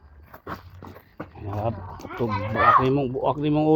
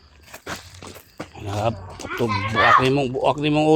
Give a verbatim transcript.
Hanap, ito buak ni mong buak ni mong